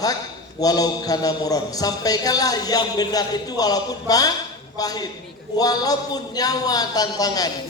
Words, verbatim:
hak walau kana muron. Sampaikanlah yang benar itu walaupun pahit, walaupun nyawa tantangan.